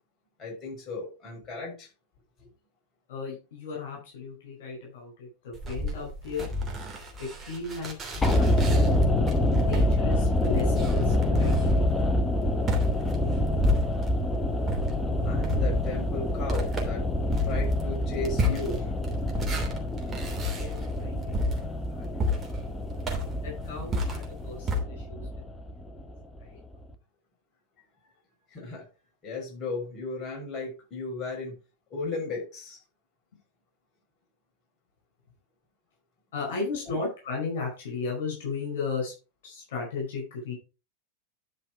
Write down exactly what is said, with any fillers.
I think so. I'm correct. Uh, you are absolutely right about it. The wind up there, they feel like dangerous whistles. And the temple cow that tried to chase you. I know, right? But that cow had personal issues with humans, right? Yes, bro. You ran like you were in Olympics. Uh, I was not running actually. I was doing a s- strategic